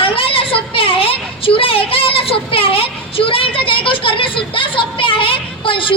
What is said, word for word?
सांगायला सोपे आहे, शिवराय ऐकायला सोपे आहेत, शिवरायांचा जयघोष करणे सुद्धा सोपे आहे, पण